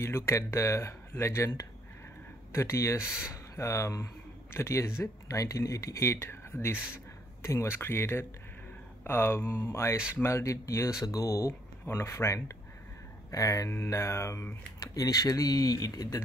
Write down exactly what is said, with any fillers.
You look at the legend, thirty years, um, thirty years is it? nineteen eighty-eight, this thing was created. Um, I smelled it years ago on a friend, and um, initially it, it,